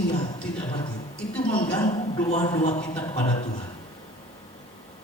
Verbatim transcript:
Iya, tidak mati. Itu mengganggu doa-doa kita kepada Tuhan.